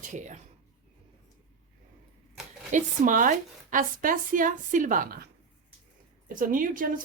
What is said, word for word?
te. It's my Aspasia sylvana. It's a new genus